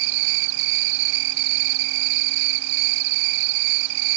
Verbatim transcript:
(no speech)